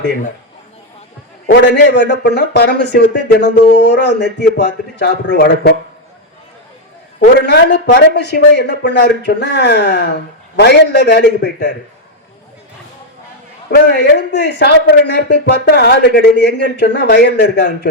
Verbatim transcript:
அப்படின்னா உடனே என்ன பண்ணா பரமசிவத்தை தினந்தோறும் நெத்தியை பார்த்துட்டு சாப்பிடுற வழக்கம். ஒரு நாள் பரமசிவன் என்ன பண்ணாருன்னு சொன்னா வயல்ல வேலைக்கு போயிட்டாரு. எழுந்து சாப்பிடுற நேரத்துக்கு பார்த்தா ஆளு கடையில் எங்கன்னு சொன்னா வயல்ல இருக்காங்கன்னு